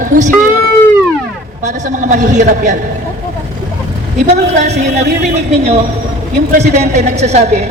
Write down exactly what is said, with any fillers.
Para sa mga mahihirap yan. Ibang klase, naririnig ninyo, yung presidente nagsasabi,